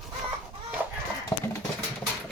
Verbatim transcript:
(no speech)